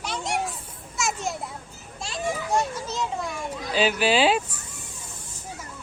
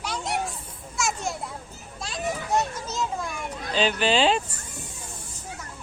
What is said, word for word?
Ben de stadyumda. Ben de bir yer var. Evet.